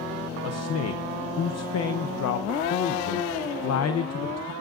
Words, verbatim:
A snake, whose fangs dropped poison, glided to the top